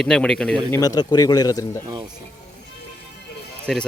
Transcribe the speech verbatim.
ಇದನ್ನಾಗ ಮಾಡಿಕೊಂಡಿದ್ದೀರಿ ನಿಮ್ಮ ಹತ್ರ ಕುರಿಗಳಿರೋದ್ರಿಂದ. ಸರಿ ಸರ್.